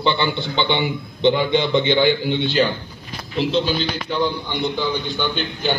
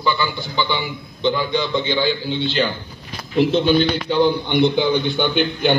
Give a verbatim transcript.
merupakan kesempatan berharga bagi rakyat Indonesia untuk memilih calon anggota legislatif yang